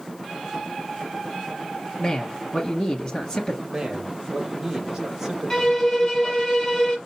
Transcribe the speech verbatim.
Man, what you need is not sympathy. Man, what you need is not sympathy.